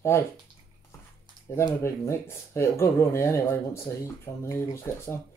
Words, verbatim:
Hey, give them a big mix. It'll go runny anyway once the heat from the noodles gets on.